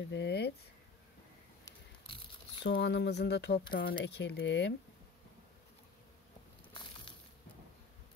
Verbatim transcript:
Evet. Soğanımızın da toprağını ekelim.